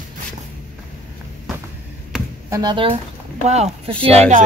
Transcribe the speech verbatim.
Another, wow, fifty-nine dollars.